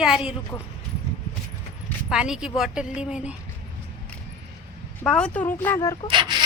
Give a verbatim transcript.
यार ये रुको, पानी की बोतल ली मैंने। बाहु तो रुकना घर को।